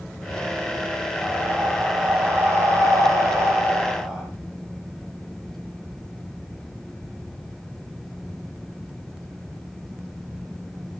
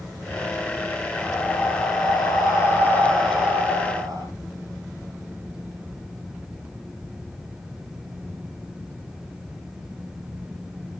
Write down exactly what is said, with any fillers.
(no speech)